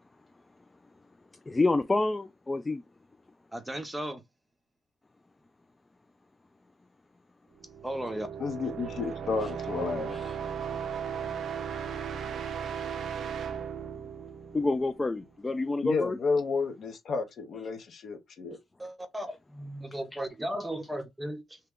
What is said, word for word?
Is he on the phone or is he? I think so. Hold on, y'all. Let's get this shit started so I. Who gonna go first? Go, you wanna go yeah, first? Yeah, better word this toxic relationship shit. Uh, we'll go first. Y'all go first, bitch.